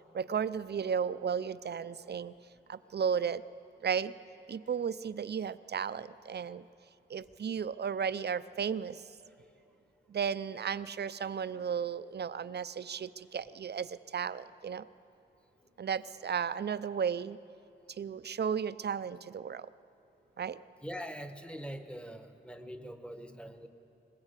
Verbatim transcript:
record the video while you're dancing, upload it, right? People will see that you have talent. And if you already are famous, then I'm sure someone will, you know, uh, message you to get you as a talent, you know? And that's uh, another way to show your talent to the world, right? Yeah, actually, like uh, when we talk about this kind of